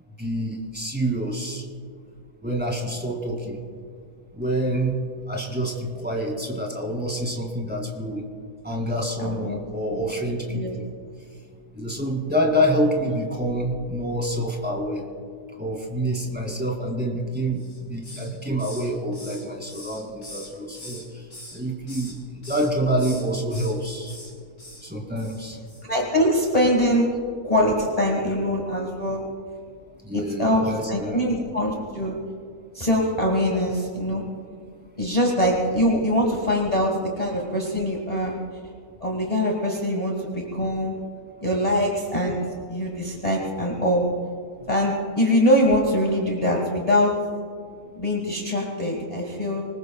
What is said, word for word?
be serious, when I should stop talking, when I should just keep quiet so that I will not say something that will anger someone or offend people. So that, that helped me become more self-aware of miss myself, and then became be, I became aware of like my surroundings as well. So you, you, that journaling also helps sometimes. And I think spending quality time alone as well, it Yeah, helps that's like when it comes to self-awareness, you know. It's just like you you want to find out the kind of person you are, um, the kind of person you want to become, your likes and your dislikes and all. And if you know you want to really do that without being distracted, I feel